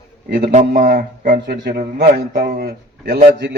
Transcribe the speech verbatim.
ಇದು ನಮ್ಮ ಕಾನ್ಸ್ಟಿಟ್ಯೂನ್ಸಿಯಿಂದ ಇಂಥವು ಎಲ್ಲ ಜಿಲ್ಲೆ